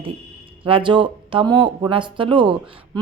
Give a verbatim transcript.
రజో తమో గుణస్థులు